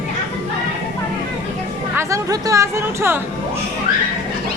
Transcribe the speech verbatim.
আসান উঠো তো, আসান উঠো।